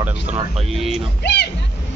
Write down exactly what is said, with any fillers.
వెళ్తున్నాడు పైన.